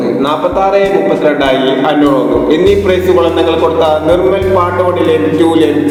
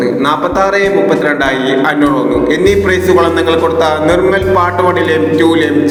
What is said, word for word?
നാൽപ്പത്താറ് മുപ്പത്തിരണ്ടായി അഞ്ഞൂറ് എന്നീ പ്രൈസുകളും നിങ്ങൾ കൊടുത്ത നിർമ്മൽ പാട്ടുകൊണ്ടിലെയും ടൂലെയും